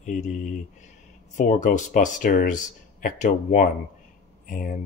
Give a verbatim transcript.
eighty-four Ghostbusters Ecto one. And